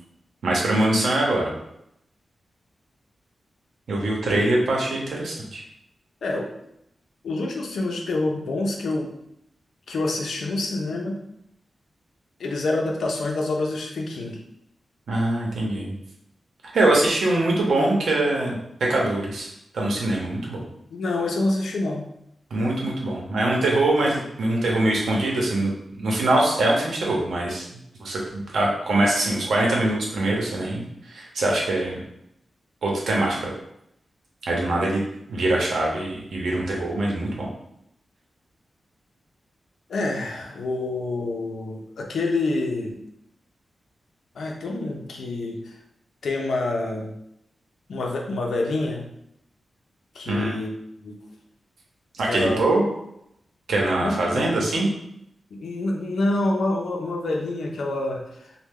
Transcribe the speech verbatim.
Mas Premonição é agora. Eu vi o trailer e achei interessante. É, os últimos filmes de terror bons que eu, que eu assisti no cinema, eles eram adaptações das obras do Stephen King. Ah, entendi. É, eu assisti um muito bom que é Pecadores. Tá no cinema, muito bom. Não, esse eu não assisti, não. Muito, muito bom. É um terror, mas um terror meio escondido, assim. No, no final é um filme de terror, mas você ah, começa assim, uns quarenta minutos primeiro, você nem. Você acha que é outra temática. Aí do nada ele vira a chave e, e vira um terror, mas muito bom. É, o... aquele. Ah, tem um que tem uma, uma, ve- uma velhinha Hum. que Aquele ela. Paul, que é na fazenda, assim? N- Não, uma, uma, uma velhinha que ela